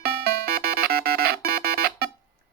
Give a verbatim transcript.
(no speech)